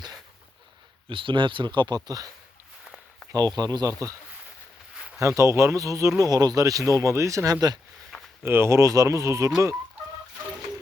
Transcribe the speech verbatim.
Üstüne hepsini kapattık. Tavuklarımız artık hem tavuklarımız huzurlu, horozlar içinde olmadığı için hem de e, horozlarımız huzurlu.